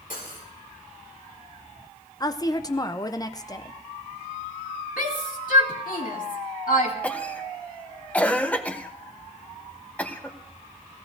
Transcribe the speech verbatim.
I'll see her tomorrow or the next day. Mister Penis, I've...